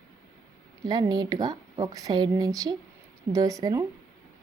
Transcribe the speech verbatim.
ఇలా నీట్గా ఒక సైడ్ నుంచి దోశను